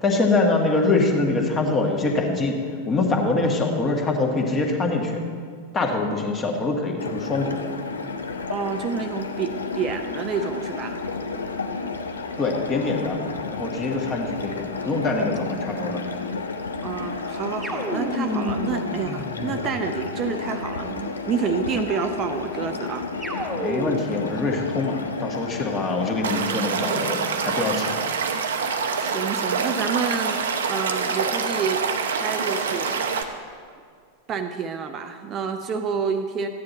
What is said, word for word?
但现在呢，那个瑞士的那个插座有些改进，我们法国那个小头的插头可以直接插进去，大头的不行，小头的可以，就是双头。哦，就是那种扁扁的那种是吧？对，扁扁的，然后直接就插进去可以，不用带那个转换插头了。啊，好好好，那太好了，那哎呀，那带着你真是太好了，你可一定不要放我鸽子啊。没问题，我是瑞士通嘛，到时候去的话，我就给你们做那个保留，还不要钱。行行，那咱们，嗯、呃，我估计开过去半天了吧？那最后一天。